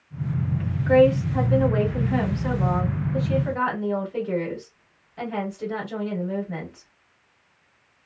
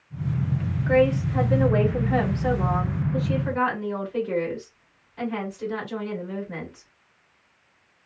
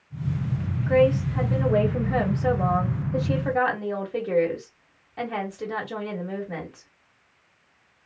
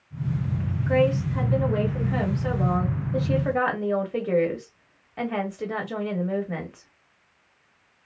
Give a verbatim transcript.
Grace had been away from home so long that she had forgotten the old figures, and hence did not join in the movement.